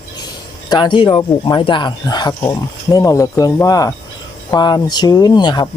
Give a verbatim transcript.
การที่เราปลูกไม้ด่างนะครับผมแน่นอนเหลือเกินว่าความชื้นนะครับ